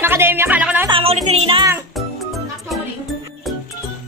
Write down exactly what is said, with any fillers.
Kakademia, kala ko na tama ulit si Ninang.